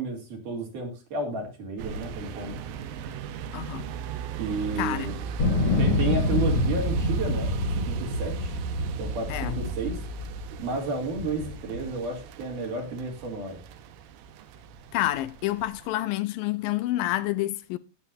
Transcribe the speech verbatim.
de todos os tempos, que é o Darth Vader, né? Tem como. Uhum. E cara. Tem, tem a trilogia antiga, né? cinco e sete, então quatro, cinco e seis. Mas a um, dois e três eu acho que tem a melhor trilha sonora. Cara, eu particularmente não entendo nada desse filme.